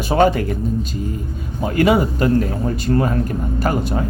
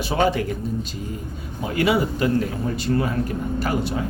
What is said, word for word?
소화되겠는지 뭐 이런 어떤 내용을 질문하는 게 많다, 그죠?